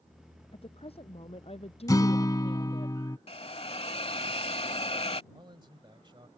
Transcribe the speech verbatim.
At the present moment, I have a duty on hand that... I'll end some back shock.